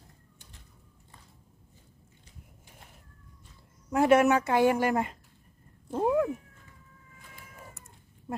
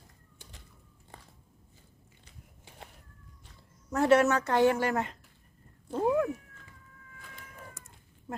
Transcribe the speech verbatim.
มาเดินมาไกลยังเลยมาอู้มา